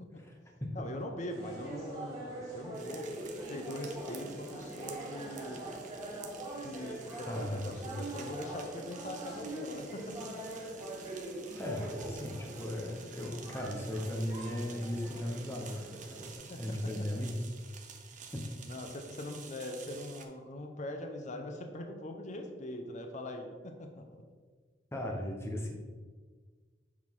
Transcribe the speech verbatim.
Não, eu não bebo, mas eu não, eu não bebo. Pegou esse tempo. É, assim, tipo, eu, cara, isso aí pra mim é isso de amizade. É aprender a mim. Não, você, você, não, é, você não, não perde a amizade, mas você perde um pouco de respeito, né? Fala aí. Cara, eu digo assim,